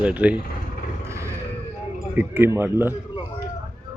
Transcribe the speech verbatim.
battery ਇੱਕੀ model